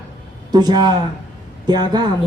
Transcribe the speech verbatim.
तुझ्या त्यागा